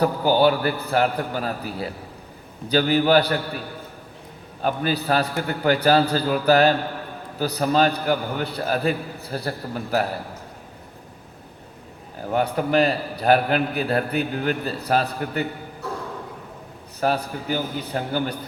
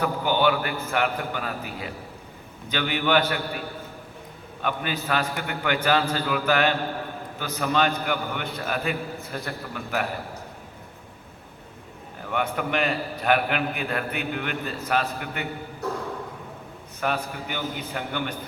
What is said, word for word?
सबको और अधिक सार्थक बनाती है। जब युवा शक्ति अपनी सांस्कृतिक पहचान से जुड़ता है तो समाज का भविष्य अधिक सशक्त बनता है। वास्तव में झारखंड की धरती विविध सांस्कृतिक संस्कृतियों की संगम